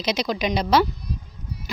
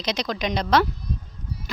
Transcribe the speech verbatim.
అయితే కొట్టండి అబ్బా.